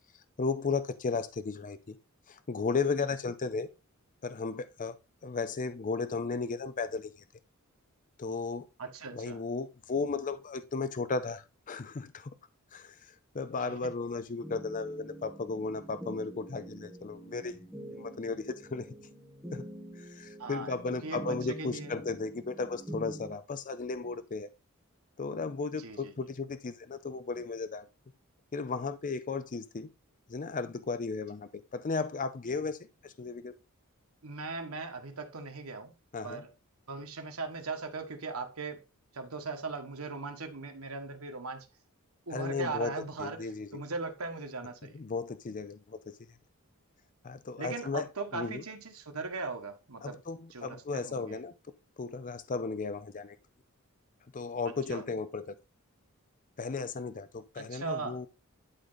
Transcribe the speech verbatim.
और वो पूरा कच्चे रास्ते की चढ़ाई थी। घोड़े वगैरह चलते थे, पर हम पे अ, वैसे घोड़े तो हमने नहीं किए थे, हम पैदल ही गए थे। तो अच्छा, भाई अच्छा। वो वो मतलब एक तो मैं छोटा था तो मैं बार-बार रोना शुरू कर देता, मैंने पापा को बोला, "पापा मेरे को उठा के ले चलो।" मेरी हिम्मत नहीं हो रही है चलने की। फिर हाँ, पापा ने क्योंकि एक पापा मुझे बच्चे के पुश लिए करते थे कि, "बेटा बस थोड़ा-सा रहा, बस अगले मोड़ पे है।" तो ना वो जो जी, थो जी, जी। छोटी-छोटी चीज़ें ना, तो वो बड़ी मज़ेदार थी। फिर वहाँ पे एक और चीज़ थी, जैसे ना अर्द्धकुँवारी है वहाँ पे, पता नहीं आप आप गए हो वैसे वैष्णो देवी कभी? मैं मैं अभी तक तो नहीं गया हूँ, हाँ, हाँ। पर भविष्य में शायद मैं जा सकता हूँ क्योंकि आपके शब्दों से ऐसा लग मुझे रोमांचक मे मेरे अंदर भी रोमांच अरे उभर के नहीं, आ रहा बहुत है अच्छी है। बाहर, जी, जी, तो जी। मुझे लगता है मुझे जाना चाहिए। बहुत अच्छी जगह है, बहुत अच्छी जगह है। हाँ, तो लेकिन ऐसे मैं अब तो हुँ, काफ़ी हुँ। चीज़ सुधर गया होगा, अब मतलब तो जो अब तो रास्ते ऐसा हो गया होंगे। ना, तो पूरा रास्ता बन गया है वहाँ जाने के लिए। तो ऑटो चलते अच्छा। हैं ऊपर तक, पहले ऐसा नहीं था। तो पहले ना अच्छा। वो